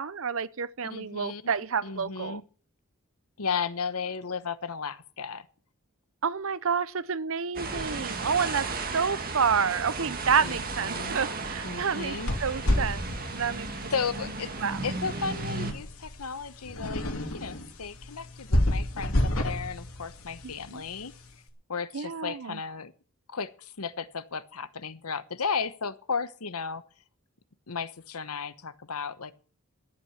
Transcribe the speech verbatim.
or like your family mm-hmm. lo- that you have mm-hmm. local? Yeah, no, they live up in Alaska. Oh my gosh, that's amazing. Oh, and that's so far. Okay, that makes sense. That mm-hmm. makes so sense. That makes so it's, wow. it's a fun way to use technology to, like, you know, stay connected with my friends up there and, of course, my family, where it's yeah. just like kind of quick snippets of what's happening throughout the day. So, of course, you know, my sister and I talk about, like,